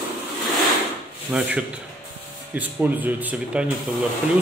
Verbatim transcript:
Значит, используется Витанит эл эр плюс.